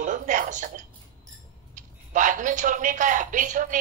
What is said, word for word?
ध्यान में बाद में छोड़ने का है, अभी छोड़ने